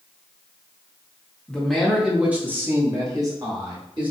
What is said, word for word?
The manner in which the scene met his eye is